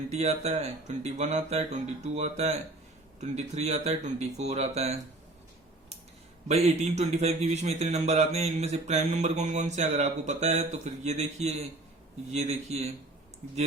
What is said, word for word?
Twenty आता है, twenty one आता है, ट्वेंटी टू आता है, ट्वेंटी थ्री आता है, ट्वेंटी फोर आता है। भाई एटीन ट्वेंटी फाइव के बीच में इतने नंबर आते हैं, इनमें से प्राइम नंबर कौन कौन से अगर आपको पता है तो फिर ये देखिए, ये देखिए, ये